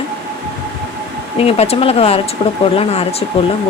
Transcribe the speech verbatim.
நீங்கள் பச்சை மிளகாய் அரைச்சி கூட போடலாம், நான் அரைச்சி போடலாம்.